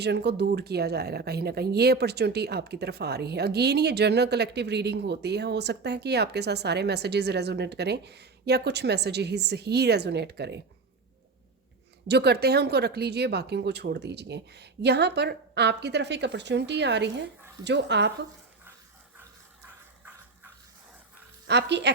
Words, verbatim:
Confusion को दूर किया जाएगा। कहीं ना कहीं ये अपॉर्चुनिटी आपकी तरफ आ रही है। अगेन ये जनरल कलेक्टिव रीडिंग होती है, हो सकता है कि आपके साथ सारे मैसेजेस रेजोनेट करें या कुछ मैसेजेस ही रेजोनेट करें। जो करते हैं उनको रख लीजिए, बाकियों को छोड़ दीजिए। यहाँ पर आपकी तरफ एक अपॉर्चुनिटी आ रही है जो आप आपकी